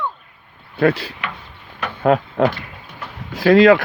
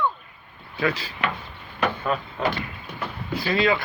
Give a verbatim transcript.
Peki. Ha, ha. Seni yak